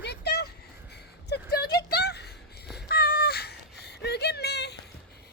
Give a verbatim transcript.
여길까? 저쪽일까? 아 모르겠네.